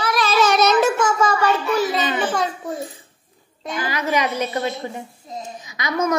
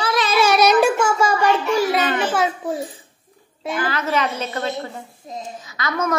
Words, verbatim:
రెండు పర్పుల్ రెండు పర్పుల్ ఆగురా అది లెక్క పెట్టుకుంటా అమ్మ